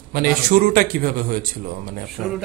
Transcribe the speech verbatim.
মানে শুরুটা কিভাবে হয়েছিল মানে আপনার